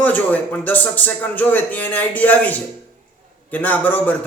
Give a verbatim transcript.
ન જોવે પણ દસક સેકન્ડ જોવે ત્યાં એને આઈડિયા આવી જાય કે ના બરોબર